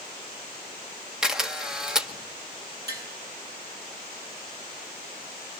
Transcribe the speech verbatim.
(no speech)